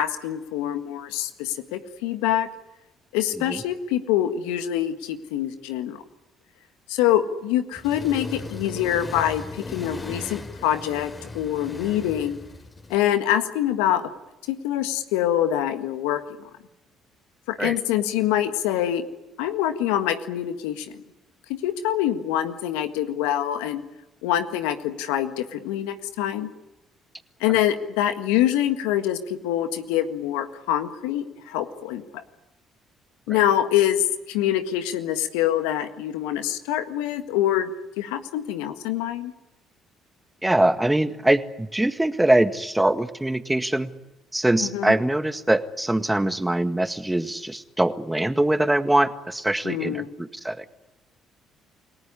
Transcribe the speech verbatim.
asking for more specific feedback, especially mm-hmm. if people usually keep things general. So you could make it easier by picking a recent project or meeting and asking about a particular skill that you're working on. For right. instance, you might say, I'm working on my communication. Could you tell me one thing I did well and one thing I could try differently next time? And then that usually encourages people to give more concrete, helpful input. Right. Now, is communication the skill that you'd want to start with, or do you have something else in mind? Yeah, I mean, I do think that I'd start with communication, since mm-hmm. I've noticed that sometimes my messages just don't land the way that I want, especially mm. in a group setting.